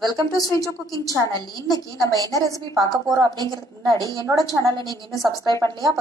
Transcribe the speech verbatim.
Welcome to Sreeju cooking channel. இன்னைக்கு நம்ம என்ன ரெசிபி பார்க்க போறோம் அப்படிங்கிறதுக்கு முன்னாடி என்னோட சேனலை நீங்க இன்னும் சப்ஸ்கிரைப் பண்ணலையா